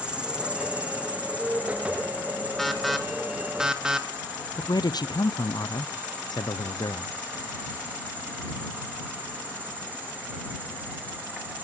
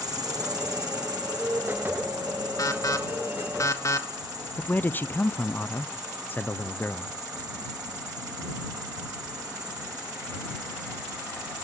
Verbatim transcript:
But where did she come from, Otto? Said the little girl.